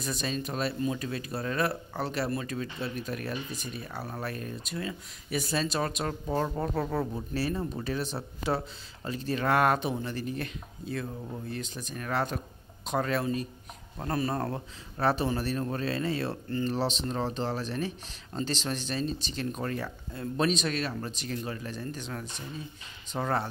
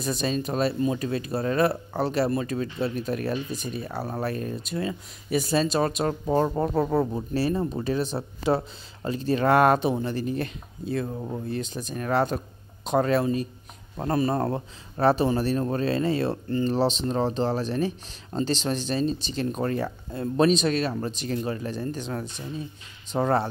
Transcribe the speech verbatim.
त्यसो चाहिँ तँलाई मोटिभेट गरेर हल्का मोटिभेट गर्ने तरिकाले त्यसरी हाल्न लागिरहेको छु हैन यसलाई चर चर पर पर पर पर भुट्ने हैन भुटेर सट्ट अलिकति रातो हुन दिने के यो अब यसलाई चाहिँ रातो खर्याउने भनौं न अब रातो हुन दिनु पर्यो हैन यो लसुन र अदुवालाई चाहिँ नि अनि त्यसपछि चाहिँ नि चिकन करी बनिसकेको हाम्रो चिकन करीलाई चाहिँ त्यसमा चाहिँ नि सरा